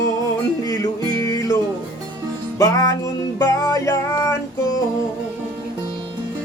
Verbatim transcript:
Iloilo, bangon bayan ko.